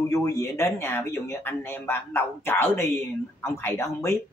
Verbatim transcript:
vui gì đến nhà, ví dụ như anh em bạn đâu chở đi ông thầy đó không biết,